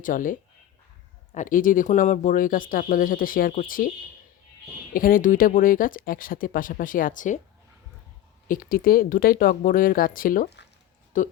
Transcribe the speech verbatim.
চলে। আর এই যে দেখুন আমার বড়ই গাছটা আপনাদের সাথে শেয়ার করছি। এখানে দুইটা বড়ই গাছ একসাথে পাশাপাশি আছে। একটিতে দুটাই টক বড়ইয়ের গাছ ছিল, তো